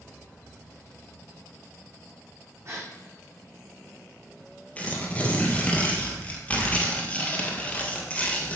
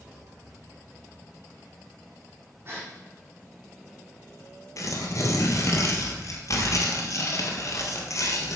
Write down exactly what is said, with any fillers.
(no speech)